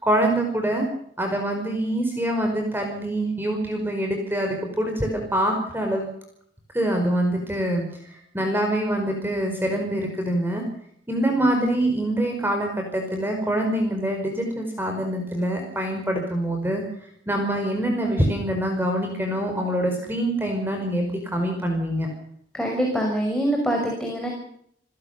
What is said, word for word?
குழந்தை கூட அத வந்து ஈஸியா வந்து தள்ளி யூடியூப எடுத்து அதுக்கு புடிச்சத பார்க்குற அளவுக்கு அது வந்துட்டு நல்லாவே வந்துட்டு சிறந்து இருக்குதுங்க. இந்த மாதிரி இன்றைய காலகட்டத்தில குழந்தைங்கள டிஜிட்டல் சாதனத்தில பயன்படுத்தும்போது, நம்ம என்னென்ன விஷயங்கள்லாம் கவனிக்கணும்? அவங்களோட ஸ்க்ரீன் டைம்லாம் நீங்க எப்படி கம்மி பண்ணுவீங்க? கண்டிப்பாங்க. ஏன்னு பார்த்துக்கிட்டிங்கன்னா